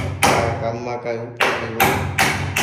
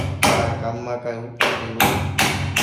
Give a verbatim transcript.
આ કામમાં કાંઈ ઉપરની હોય